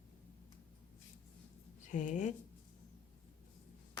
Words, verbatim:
셋,